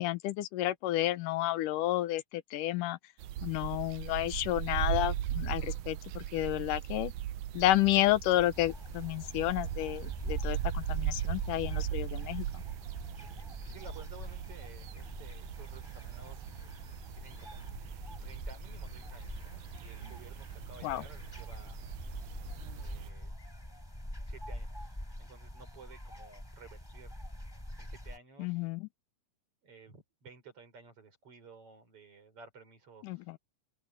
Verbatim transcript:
eh, antes de subir al poder no habló de este tema, no, no ha hecho nada al respecto, porque de verdad que da miedo todo lo que lo mencionas de, de toda esta contaminación que hay en los ríos de México. Sí, lamentablemente, este, estos ríos contaminados tienen como treinta, mínimo treinta años, ¿no? Y el gobierno que acaba de Wow. llegar lleva eh, siete años. Entonces no puede como revertir en siete años Ujú. eh, veinte o treinta años de descuido, de dar permisos Okay.